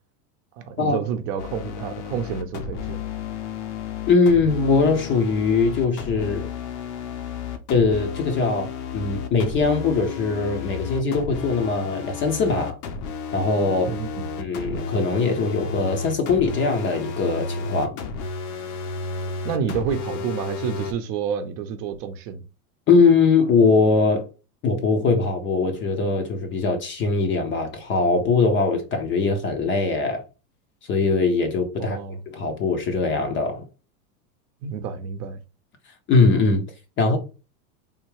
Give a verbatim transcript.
啊，你手是比较空它空闲的时候才做。嗯，我属于就是呃，这个叫嗯，每天或者是每个星期都会做那么两三次吧，然后嗯嗯嗯。嗯，可能也就有个三四公里这样的一个情况。那你都会跑步吗？还是只是说你都是做重训？嗯，我我不会跑步，我觉得就是比较轻一点吧。跑步的话，我感觉也很累哎，所以也就不太会哦，去跑步，是这样的。明白明白。嗯嗯，然后。